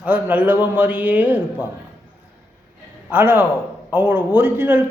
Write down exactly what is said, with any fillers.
அது நல்லவன் மாதிரியே இருப்பாங்க. ஆனால் அவங்களோட ஒரிஜினல்